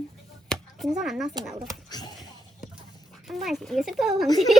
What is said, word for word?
동선 안 나왔으면 나 울었어. 한 번에 이게 스포 방식이